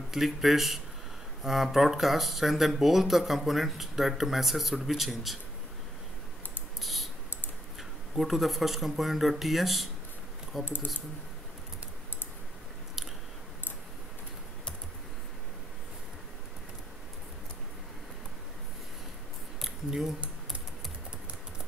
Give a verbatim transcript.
ClickBase uh, broadcast, and then both the components that the message should be changed. Go to the first component.ts, copy this one. New